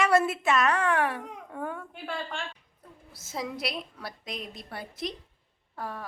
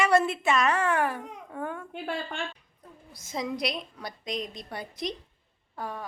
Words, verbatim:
ಬಂದಿತ್ತಾ? ಸಂಜೆ ಮತ್ತೆ ದೀಪ ಹಚ್ಚಿ